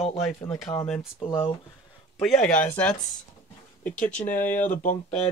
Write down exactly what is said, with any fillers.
life in the comments below. But yeah, guys, that's the kitchen area, the bunk bed.